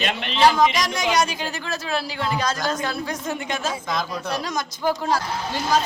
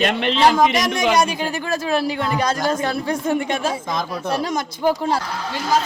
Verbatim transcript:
మొఖాన్ని కాదు ఇక్కడిది కూడా చూడండి, కొన్ని గాజు గ్లాస్ కనిపిస్తుంది కదా. సన్న మర్చిపోకుండా